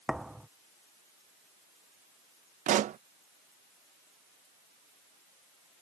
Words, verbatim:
(no speech)